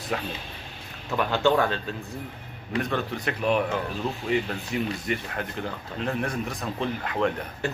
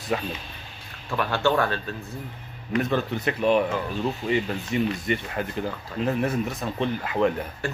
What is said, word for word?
استاذ احمد طبعا هتدور على البنزين بالنسبه للتروسيكل اه ظروفه ايه، البنزين والزيت والحاجات دي كده لازم ندرسها من كل الاحوال يعني.